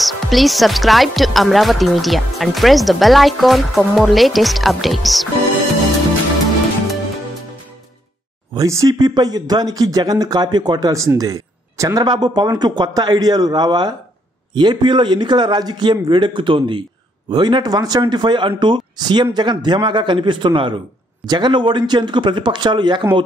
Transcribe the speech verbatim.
Please subscribe to Amravati Media and press the bell icon for more latest updates. వైసీపీపై యుద్ధానికి Jagan copy కొట్టాల్సిందే. Chandrababu Pawan కు కొత్త ఐడియాలు రావా? ఏపీలో ఎన్నికల రాజకీయం వేడెక్కుతోంది. వైనాట్ వన్ సెవెంటీ ఫైవ్ అంటూ సీఎం జగన్ ధీమాగా కనిపిస్తున్నారు. జగన్ ఓడించేందుకు ప్రతిపక్షాలు ఏకమవుతాయి.